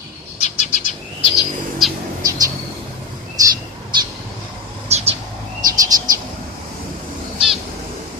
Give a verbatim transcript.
(no speech)